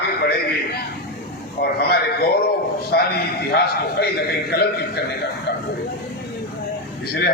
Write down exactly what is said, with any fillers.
बढ़ेगी और हमारे गौरवशाली इतिहास को कहीं न कहीं कलंकित करने का काम करेगी। इसलिए